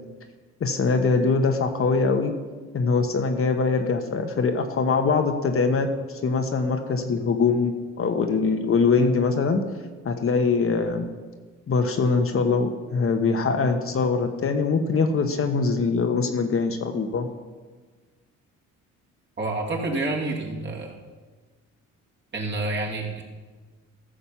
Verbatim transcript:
السنة دي هيدوله دفعة قوية أوي، إن هو السنة الجاية بقى يرجع ف- فريق أقوى مع بعض التدعيمات في مثلا مركز الهجوم وال- والوينج مثلا. هتلاقي آه، برشلونة إن شاء الله آه، بيحقق انتصار ورا التاني، ممكن ياخد الشامبيونز الموسم الجاي إن شاء الله. واعتقد يعني ال- ان يعني